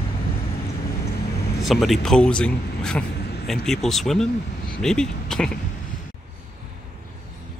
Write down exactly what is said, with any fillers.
Somebody posing and people swimming, maybe?